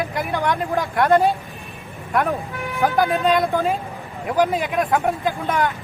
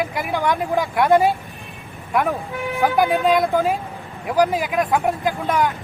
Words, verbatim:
కలిగిన వారిని కూడా కాదని తాను సొంత నిర్ణయాలతోనే ఎవరిని ఎక్కడ సంప్రదించకుండా